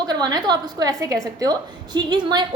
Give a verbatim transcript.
करवाना है तो आप उसको ऐसे कह सकते हो, ही इज़ माई